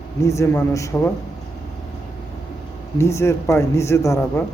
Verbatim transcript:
নিজে মানুষ হওয়া, নিজের পায়ে নিজে দাঁড়াবা।